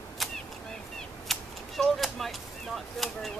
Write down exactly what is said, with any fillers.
My shoulders might not feel very well.